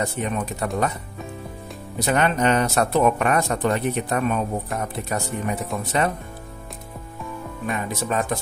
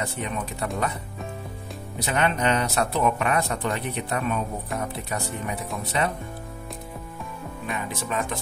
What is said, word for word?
aplikasi yang mau kita belah. Misalkan eh, satu Opera, satu lagi kita mau buka aplikasi My Telkomsel. Nah, di sebelah atas